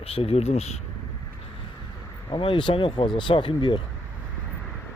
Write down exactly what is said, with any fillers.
İşte gördünüz. Ama insan yok fazla. Sakin bir yer.